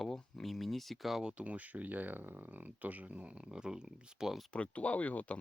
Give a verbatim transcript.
цікаво, і мені цікаво, тому що я теж ну, спроектував його, там